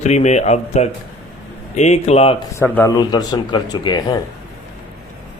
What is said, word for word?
में अब तक एक लाख श्रद्धालु दर्शन कर चुके हैं।